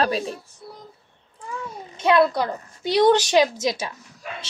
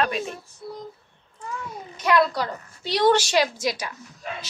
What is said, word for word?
খেয়াল করো pure shape যেটা